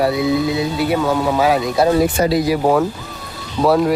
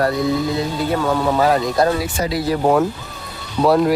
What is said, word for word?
দিকে মারা নেই, কারণ নেক্সট সাইডে যে বন বন